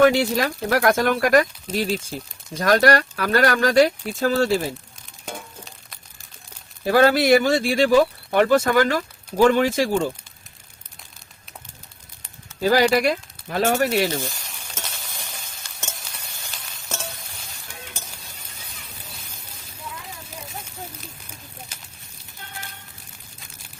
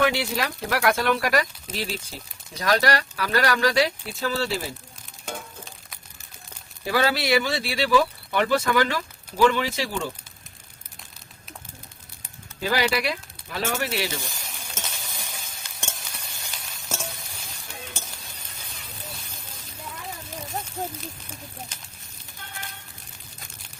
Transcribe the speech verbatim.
করে নিয়েছিলাম। এবার কাঁচা লঙ্কাটা দিয়ে দিচ্ছি। ঝালটা আপনারা আপনাদের ইচ্ছা মতো দেবেন। এবার আমি এর মধ্যে দিয়ে দেব অল্প সামান্য গোলমরিচের গুঁড়ো। এবার এটাকে ভালোভাবে নেড়ে নেব।